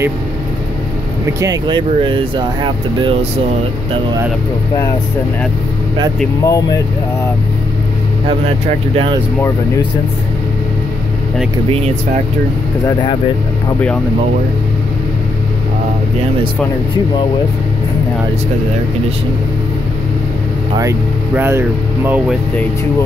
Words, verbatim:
Mechanic labor is uh, half the bill, so that'll add up real fast. And at at the moment, uh, having that tractor down is more of a nuisance and a convenience factor, because I'd have it probably on the mower. Uh, the M is funner to mow with, uh, just because of the air conditioning. I'd rather mow with a two